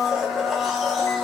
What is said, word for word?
(no speech)